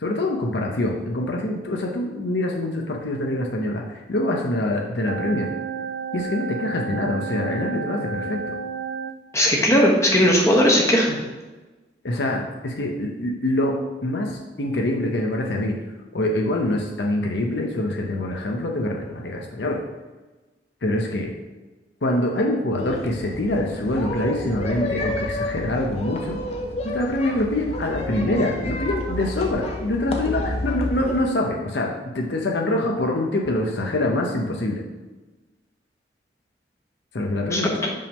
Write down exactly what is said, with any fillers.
Sobre todo en comparación. En comparación, tú, o sea, tú miras muchos partidos de la Liga Española, luego vas a la, de la Premier, y es que no te quejas de nada, o sea, el árbitro lo hace perfecto. Es que claro, es que los jugadores se quejan. O sea, es que lo más increíble que me parece a mí, o igual no es tan increíble, solo es que tengo el ejemplo de ver la Liga Española. Pero es que cuando hay un jugador que se tira al suelo clarísimamente o que exagera algo mucho, la Premier lo pillan a la primera, lo pillan de sobra, y otra liga no, no, no, no sabe. O sea, te, te sacan roja por un tío que lo exagera más imposible. Solo que la Premier